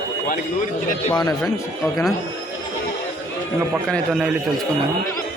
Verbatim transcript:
బాగున్నాయి ఫ్రెండ్స్. ఓకేనా, ఇంకా పక్కన అయితే ఉన్నాయో తెలుసుకుందాము.